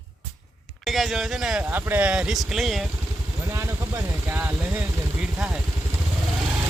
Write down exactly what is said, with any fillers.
જો છે ને આપણે રિસ્ક લઈએ, મને આનો ખબર છે કે આ લહેર છે ભીડ થાય